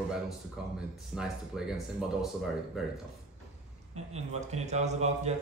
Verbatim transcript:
battles to come. It's nice to play against him, but also very, very tough. And what can you tell us about Jet?